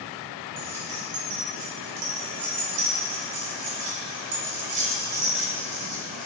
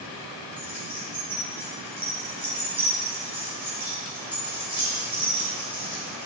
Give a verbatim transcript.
(no speech)